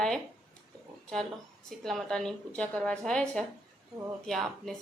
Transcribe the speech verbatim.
થાય. તો ચાલો શીતલા માતાની પૂજા કરવા જાય છે તો ત્યાં આપને